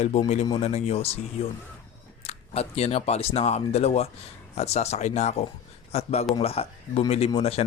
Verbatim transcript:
Bumili muna ng Yossi yun. At yan nga, palis na nga kami dalawa at sasakay na ako. At bago ang lahat, bumili muna siya